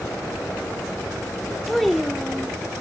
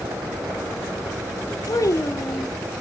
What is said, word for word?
Oi.